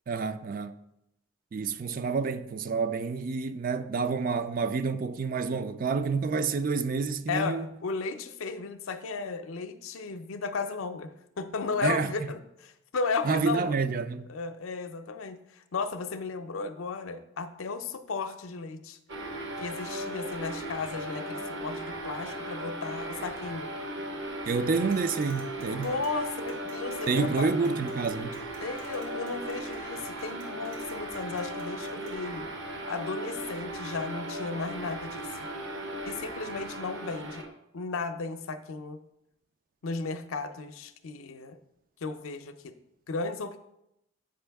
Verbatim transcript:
Aham, aham. E isso funcionava bem, funcionava bem e, né, dava uma, uma vida um pouquinho mais longa. Claro que nunca vai ser dois meses que nem É, o. o leite fervido, isso aqui é leite vida quase longa. Não é o vida, não é a A vida vida longa. média, né? É, é, exatamente. Nossa, você me lembrou agora até o suporte de leite que existia assim nas casas, né? Aquele suporte de plástico para botar o saquinho. Eu tenho um desse aí, tenho. Nossa, meu Deus, você Tenho pro bota. iogurte, no caso, né? É, eu, eu não vejo isso. Tem muitos, muitos anos. Acho que desde que eu virei adolescente já não tinha mais nada disso. E simplesmente não vende nada em saquinho nos mercados que, que eu vejo aqui, grandes ou